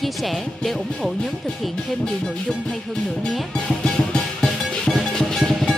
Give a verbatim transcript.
chia sẻ để ủng hộ nhóm thực hiện thêm nhiều nội dung hay hơn nữa nhé.